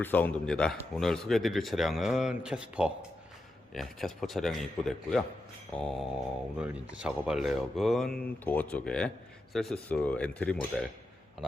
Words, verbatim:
사운드입니다. 오늘 소개해드릴 차량은 캐스퍼, 예, 캐스퍼 차량이 입고됐고요. 어, 오늘 이제 작업할 내역은 도어 쪽에 셀시우스 엔트리 모델